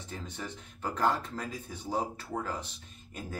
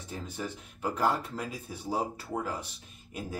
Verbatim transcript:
It says, but God commendeth his love toward us, in that